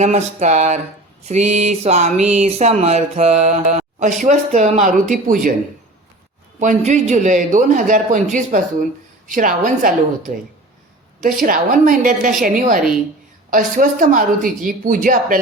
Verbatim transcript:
नमस्कार. श्री स्वामी समर्थ. अश्वस्थ मारुती पूजन पंचवीस जुलै दोन हजार पंचवीस पासून श्रावण चालू होतोय. तर श्रावण महिन्यातल्या शनिवारी अश्वस्थ मारुतीची पूजा आपल्याला